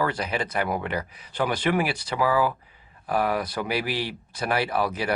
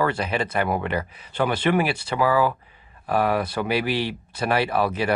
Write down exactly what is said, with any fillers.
hours ahead of time over there. So I'm assuming it's tomorrow. Uh, so maybe tonight I'll get a